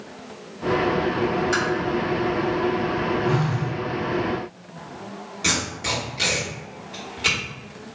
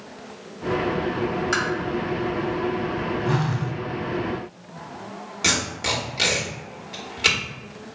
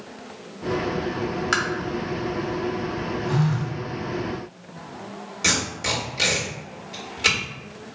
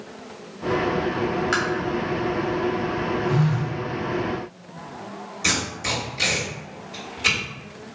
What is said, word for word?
(no speech)